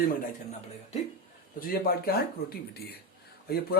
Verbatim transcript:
मैग्नाइज करना पड़ेगा। ठीक, तो ये पार्ट क्या है, क्रोटिविटी है। और ये पूरा